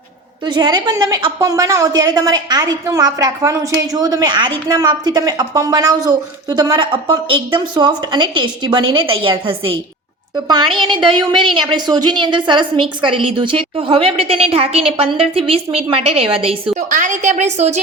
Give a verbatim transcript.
તો જ્યારે પણ તમે અપમ બનાવો ત્યારે તમારે આ રીતનું માપ રાખવાનું છે। જો તમે આ રીતના માપથી તમે અપમ બનાવશો તો તમારા અપમ એકદમ સોફ્ટ અને ટેસ્ટી બનીને તૈયાર થશે। તો પાણી અને દહીં ઉમેરીને આપણે સોજીની અંદર સરસ મિક્સ કરી લીધું છે। તો હવે આપણે તેને ઢાંકીને પંદર થી વીસ મિનિટ માટે રહેવા દઈશું। તો આ રીતે આપણે સોજી